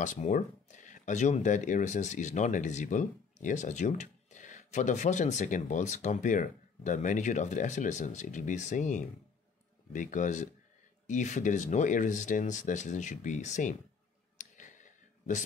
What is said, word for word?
Once more, assume that a resistance is not negligible. Yes, assumed. For the first and second poles, compare the magnitude of the accelerations. It will be same, because if there is no air resistance, the acceleration should be same. The